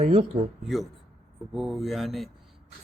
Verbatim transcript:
Yok mu? Yok. Bu yani